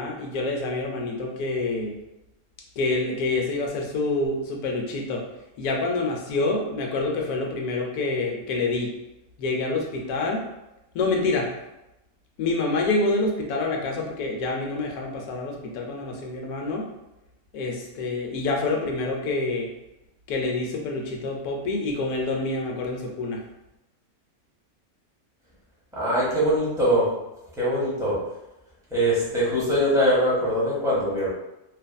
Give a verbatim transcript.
y yo le decía a mi hermanito que, que, que ese iba a ser su, su peluchito. Y ya cuando nació, me acuerdo que fue lo primero que, que le di. Llegué al hospital, no, mentira, mi mamá llegó del hospital a la casa porque ya a mí no me dejaron pasar al hospital cuando nació mi hermano, este, y ya fue lo primero que, que le di su peluchito Poppy, y con él dormía, me acuerdo, en su cuna. Ay, qué bonito, qué bonito. Este, justo yo también me acuerdo de cuando mi,